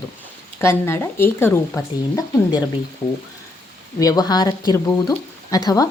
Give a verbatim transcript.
ಕನ್ನಡ ಏಕರೂಪತೆಯಿಂದ ಹೊಂದಿರಬೇಕು. ವ್ಯವಹಾರಕ್ಕಿರ್ಬೋದು ಅಥವಾ